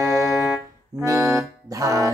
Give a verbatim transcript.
निधान